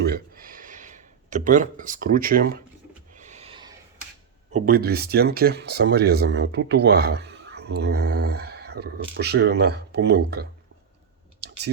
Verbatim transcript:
Тепер скручуємо обидві стінки саморізами. Отут увага, поширена помилка.